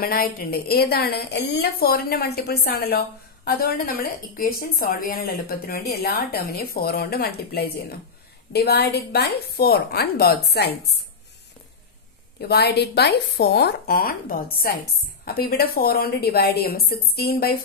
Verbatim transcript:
Common ആയിട്ടുണ്ട്. ഏതാണ്? എല്ലാം ഫോറിന്റെ മൾട്ടിപ്പിൾസ് ആണല്ലോ. അതുകൊണ്ട് നമ്മൾ ഇക്വേഷൻ സോൾവ് ചെയ്യാനുള്ള എളുപ്പത്തിന് വേണ്ടി എല്ലാ ടേമിനെയും ഫോർ കൊണ്ട് മൾട്ടിപ്ലൈ ചെയ്യുന്നു. Divided by four on both sides. Divided by four on both sides. അപ്പൊ ഇവിടെ ഫോർ കൊണ്ട് ഡിവൈഡ് ചെയ്യുമ്പോൾ സിക്സ്റ്റീൻ ബൈ